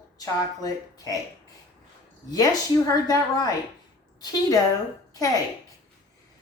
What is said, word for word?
chocolate cake. Yes, you heard that right. Keto cake.